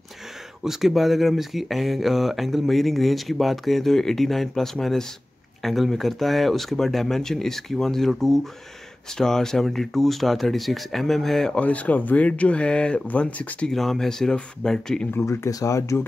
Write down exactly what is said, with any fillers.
उसके बाद अगर हम इसकी एंगल मेजरिंग रेंज की बात करें तो eighty nine plus minus angle में करता है। उसके बाद डायमेंशन इसकी one zero two star seventy two star thirty six M M है और इसका वेट जो है वन सिक्सटी ग्राम है सिर्फ बैटरी इंक्लूडेड के साथ, जो